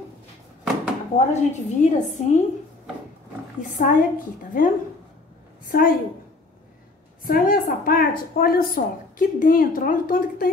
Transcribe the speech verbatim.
Agora a gente vira assim e sai aqui, tá vendo? Saiu. Saiu essa parte, olha só, aqui dentro, olha o tanto que tem